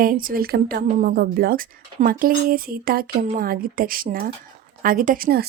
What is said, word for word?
Friends, welcome to ಅಮ್ಮ ಮಗ blogs. ಮಕ್ಕಳಿಗೆ ಶೀತ ಕೆಮ್ಮು ಆಗಿದ ತಕ್ಷಣ ಆಗಿದ ತಕ್ಷಣ